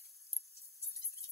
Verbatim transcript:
(no speech)